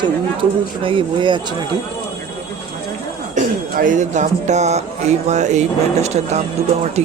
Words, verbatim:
উল্টো উল্টো নাকি বোঝা যাচ্ছে না ঠিক। আর এদের দামটা এই এই ব্যান্ডেজটার দাম দুটো আমার ঠিক